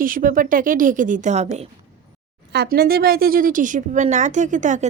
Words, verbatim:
Tissue পেপারটাকে ঢেকে দিতে হবে। আপনাদের বাড়িতে যদি টিস্যু পেপার না থেকে থাকে